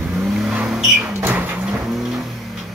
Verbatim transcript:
(no speech)